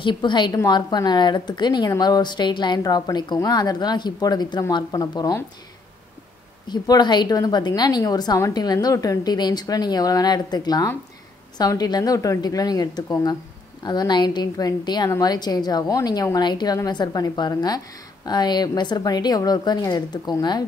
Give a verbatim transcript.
Hip height mark பண்ண இடத்துக்கு நீங்கள் இந்த மாதிரி ஒரு ஸ்ட்ரெயிட் லைன் ட்ரா பண்ணிக்கோங்க. அந்த இடத்துல ஹிப்போட வித்தில் மார்க் பண்ண போகிறோம். ஹிப்போட ஹைட்டு வந்து பார்த்திங்கன்னா நீங்கள் ஒரு செவன்டீன்லேருந்து ஒரு டுவெண்ட்டி ரேஞ்சுக்குள்ளே நீங்கள் எவ்வளோ வேணால் எடுத்துக்கலாம். செவன்டீன்லேருந்து ஒரு டுவெண்ட்டிக்குள்ளே நீங்கள் எடுத்துக்கோங்க. அதுவும் நைன்டீன் டுவெண்ட்டி அந்த மாதிரி சேஞ்ச் ஆகும். நீங்கள் உங்கள் நைட்டியில் வந்து மெஷர் பண்ணி பாருங்கள். மெஷர் பண்ணிவிட்டு எவ்வளோ இருக்கோ நீங்கள் அதை எடுத்துக்கோங்க.